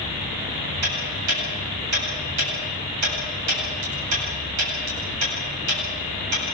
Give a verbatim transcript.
(no speech)